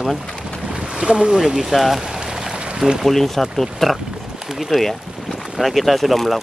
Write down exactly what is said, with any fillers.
teman, kita mungkin udah bisa ngumpulin satu truk begitu ya, karena kita sudah melakukan